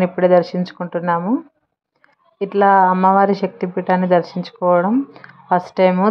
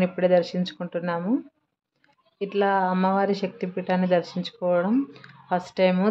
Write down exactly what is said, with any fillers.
ఇప్పుడే దర్శించుకుంటున్నాము. ఇట్లా అమ్మవారి శక్తిపీఠాన్ని దర్శించుకోవడం ఫస్ట్ టైం.